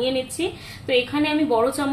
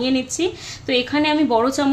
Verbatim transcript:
নিয়ে নিচ্ছি। তো এখানে আমি বড় চামচ